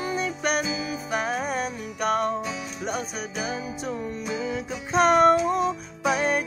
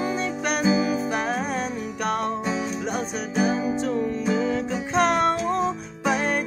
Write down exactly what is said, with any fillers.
ให้เป็นแฟนเก่าแล้วเธอเดินจูงมือกับเขาไป